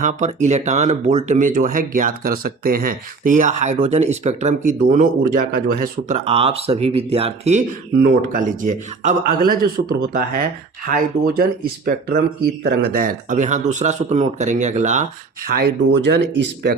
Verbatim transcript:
यहाँ पर electron volt में जो है ज्ञात कर सकते हैं। तो यह हाइड्रोजन स्पेक्ट्रम की दोनों ऊर्जा का जो है सूत्र आप सभी विद्यार्थी नोट कर लीजिए। अब अगला जो सूत्र होता है हाइड्रोजन स्पेक्ट्रम की तरंगदैर्घ्य। अब यहाँ दूसरा सूत्र नोट करेंगे। अगला हाइड्रोजन स्पेक्ट्रम